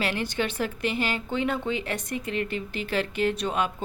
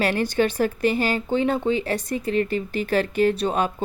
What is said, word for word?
manage कर सकते हैं कोई ना कोई ऐसी क्रिएटिविटी करके जो आपको